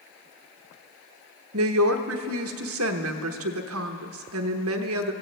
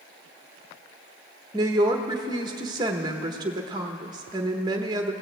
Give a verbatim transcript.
New York refused to send members to the Congress, and in many other